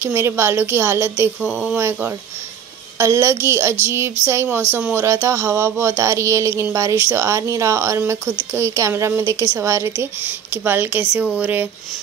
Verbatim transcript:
कि मेरे बालों की हालत देखो। ओह माय गॉड, अलग ही अजीब सा ही मौसम हो रहा था। हवा बहुत आ रही है लेकिन बारिश तो आ नहीं रहा, और मैं खुद के कैमरा में देख के सवार रही थी कि बाल कैसे हो रहे।